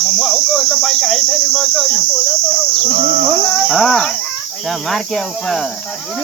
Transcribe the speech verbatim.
હા માર કે ઉપર